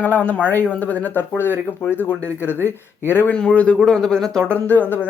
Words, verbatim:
வந்து மழை வந்து பார்த்திங்கன்னா தற்பொழுது வரைக்கும் பொழுது கொண்டு இருக்கிறது. இரவின் முழுது கூட வந்து பார்த்திங்கன்னா தொடர்ந்து வந்து